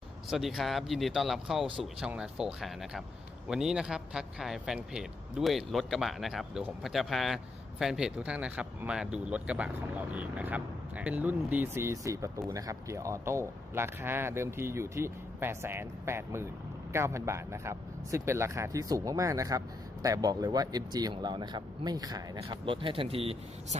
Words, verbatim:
สวัสดีครับยินดีต้อนรับเข้าสู่ช่องนัทโฟคาร์นะครับวันนี้นะครับทักทายแฟนเพจด้วยรถกระบะนะครับเดี๋ยวผมจะพาแฟนเพจทุกท่านนะครับมาดูรถกระบะของเราเองนะครับเป็นรุ่น ดี ซี สี่ ประตูนะครับเกียร์ออโต้ราคาเดิมทีอยู่ที่ แปดแสนแปดหมื่นเก้าพัน บาทนะครับซึ่งเป็นราคาที่สูงมากๆนะครับแต่บอกเลยว่า เอ็ม จี ของเรานะครับไม่ขายนะครับลดให้ทันที ส